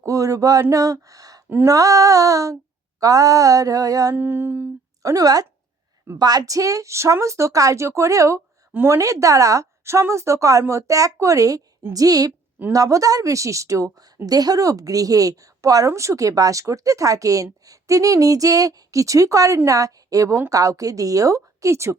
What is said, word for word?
कुर्बन न कारयन्। অনুবাদ, বাহ্যে সমস্ত কার্য করেও মনের দ্বারা সমস্ত কর্ম ত্যাগ করে জীব নবদ্বার বিশিষ্ট দেহরূপ গৃহে পরম সুখে বাস করতে থাকেন। তিনি নিজে কিছুই করেন না এবং কাউকে দিয়েও কিছু